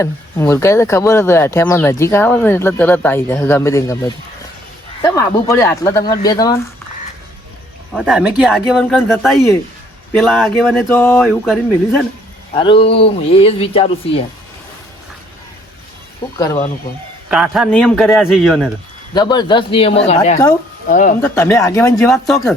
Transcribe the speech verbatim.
મુરગાઈ તો ખબર હતું આઠિયામાં નજીક આવે ને એટલે તરત આવી જાય ગમે તે ગમે તે કેમ આબુ પડ્યું આટલા તમારે બે તમારે હવે તો અમે કે આગેવાન કરીને જતા આવીએ પેલા આગેવાને તો એવું કરીને મેળ્યું છે ને સારું એ જ વિચારું છું યાર શું કરવાનું પણ કાઠા નિયમ કર્યા છે ઈયોને તો જબરદસ્ત નિયમો કાઢ્યા કહું આમ તો તમે આગેવાન જેવા જ છો કે